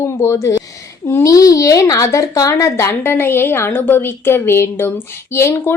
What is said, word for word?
போது நீ ஏன் அதற்கான தண்டனையை அனுபவிக்க வேண்டும்? என்